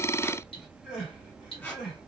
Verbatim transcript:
(no speech)